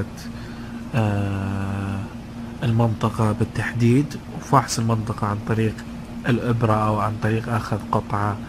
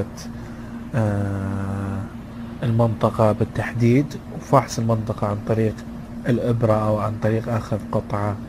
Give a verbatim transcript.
المنطقة بالتحديد وفحص المنطقة عن طريق الإبرة أو عن طريق أخذ قطعة